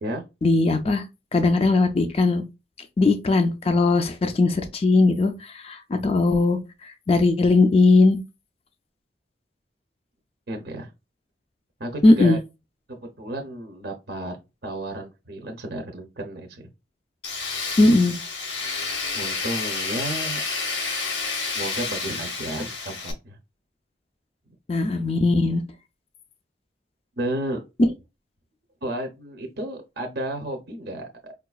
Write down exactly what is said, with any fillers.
Ya. Di apa? Kadang-kadang lewat di iklan, di iklan kalau searching-searching gitu atau dari LinkedIn. Kan ya. Aku juga Mm-mm. kebetulan dapat tawaran freelance dari LinkedIn ya sih. Mm-mm. Untung ya, semoga bagus aja kabarnya. Nah, amin. Nah, Nih, selain itu ada hobi nggak